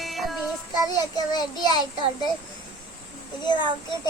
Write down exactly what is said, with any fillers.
Beef കറിയൊക്കെ ready ആയിട്ടുണ്ട്. ഇനി നമുക്ക്